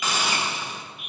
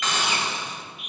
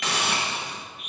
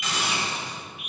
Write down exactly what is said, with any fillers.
(no speech)